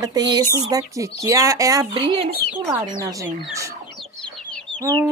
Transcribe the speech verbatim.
Tem esses daqui, que é abrir e eles pularem na gente. Hum.